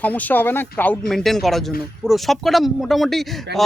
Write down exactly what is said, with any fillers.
সমস্যা হবে না ক্রাউড মেনটেন করার জন্য। পুরো সবকটা মোটামুটি